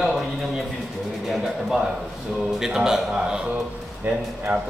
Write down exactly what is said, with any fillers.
Original punya filter dia agak tebal, so dia tebal. Uh, uh, so then apa